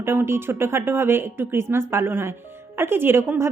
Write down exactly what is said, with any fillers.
মোটামুটি ছোট্টখাটোভাবে একটু ক্রিসমাস পালন হয় আর কি, যেরকমভাবে